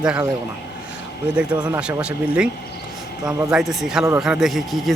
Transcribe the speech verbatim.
দেখা যাবে না। ওই দেখতে পাচ্ছেন আশেপাশে বিল্ডিং। তো আমরা যাইতেছি খালুর ওখানে দেখি কি কি